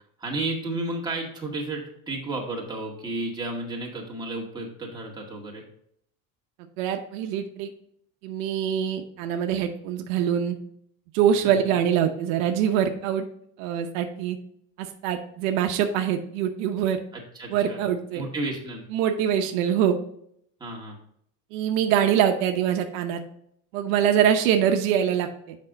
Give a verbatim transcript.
आणि तुम्ही मग काय छोटे-छोटे ट्रिक वापरता हो, की ज्या म्हणजे नाही का तुम्हाला उपयुक्त ठरतात वगैरे? सगळ्यात पहिली ट्रिक की मी कानामध्ये हेडफोन्स घालून जोशवाली गाणी लावते जरा जी वर्कआउट अ, साठी असतात जे मॅशअप आहेत YouTubeवर अच्छा, अच्छा. वर्कआउटचे मोटिव्हेशनल. मोटिव्हेशनल हो. हां, हां. ती मी गाणी लावते आधी माझ्या कानात. मग मला जरा अशी एनर्जी यायला लागते.